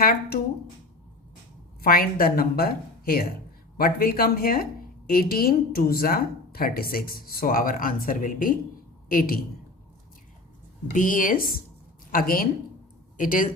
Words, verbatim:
have to find the number here. What will come here? eighteen twos are thirty-six. So our answer will be eighteen. B is again, it is